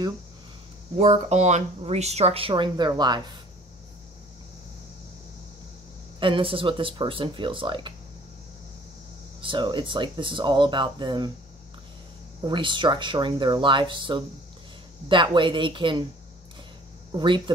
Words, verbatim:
work on restructuring their life. And this is what this person feels like. So it's like this is all about them restructuring their life so that way they can reap the